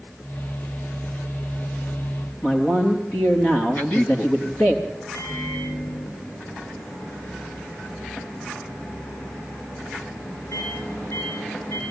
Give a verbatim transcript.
My one fear now Nandito. is that he would fail.